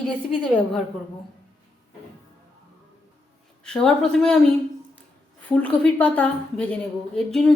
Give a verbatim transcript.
রেসিপিতে ব্যবহার করব। সবার প্রথমে আমি ফুলকপির পাতা ভেজে নেব। এর জন্য